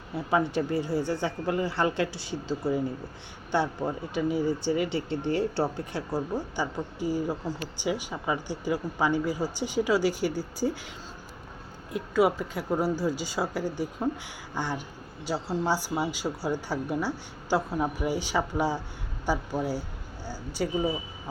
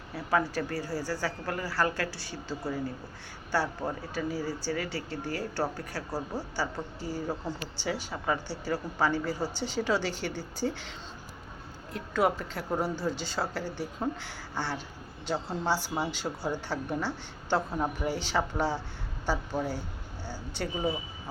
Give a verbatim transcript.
পানিটা বের হয়ে যায়, যাকে বলে হালকা একটু সিদ্ধ করে নেব। তারপর এটা নেড়ে চেড়ে ঢেকে দিয়ে একটু অপেক্ষা করব। তারপর কী রকম হচ্ছে, শাপলাটা থেকে কীরকম পানি বের হচ্ছে সেটাও দেখিয়ে দিচ্ছি। একটু অপেক্ষা করুন, ধৈর্য সহকারে দেখুন। আর যখন মাছ মাংস ঘরে থাকবে না তখন আপনারা এই শাপলা তারপরে যেগুলো